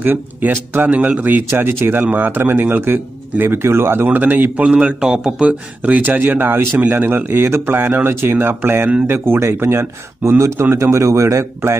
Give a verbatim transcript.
Extra നിങ്ങൾ recharge ചെയ്താൽ മാത്രമേ നിങ്ങൾക്ക് ലഭിക്കുകയുള്ളൂ. അതുകൊണ്ട് തന്നെ ഇപ്പോൾ നിങ്ങൾ ടോപ്പപ്പ് റീചാർജ് ചെയ്യേണ്ട ആവശ്യമില്ല. നിങ്ങൾ ഏത് പ്ലാനാണോ ചെയ്യുന്നത് ആ പ്ലാനിന്റെ കൂടെ ഇപ്പം ഞാൻ മുന്നൂറ്റി തൊണ്ണൂറ്റൊമ്പത് രൂപയുടെ പ്ലാൻ